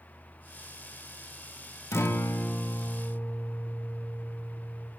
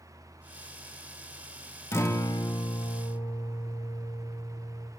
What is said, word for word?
(no speech)